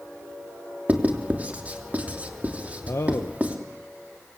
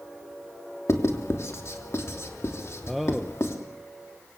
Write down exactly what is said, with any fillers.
Oh.